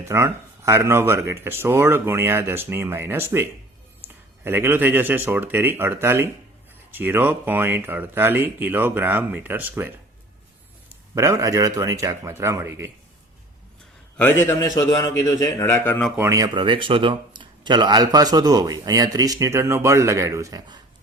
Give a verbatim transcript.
ત્રણ આર નો વર્ગ એટલે સોળ ગુણ્યા દસની માઇનસ બે એટલે કેટલું થઈ જશે સોળ તેરી અડતાલીસ ઝીરો પોઈન્ટ અડતાલીસ કિલોગ્રામ મીટર સ્ક્વેર બરાબર આ જડત્વની ચાક માત્રા મળી ગઈ। હવે જે તમને શોધવાનું કીધું છે નળાકારનો કોણીય પ્રવેગ શોધો। ચલો આલ્ફા શોધવો હોય અહીંયા ત્રીસ ન્યૂટનનું બળ લગાડ્યું છે